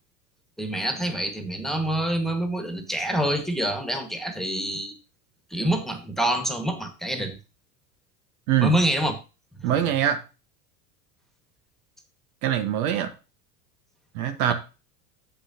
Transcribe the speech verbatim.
Thì mẹ nó thấy vậy thì mẹ nó mới mới mới, mới định là trả thôi, chứ giờ không để không trả thì kiểu mất mặt con, xong mất mặt cả gia đình. Ừ. mới mới nghe đúng không? Mới nghe á, cái này mới á, tật